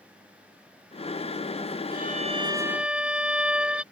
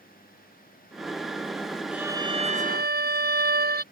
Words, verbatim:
(no speech)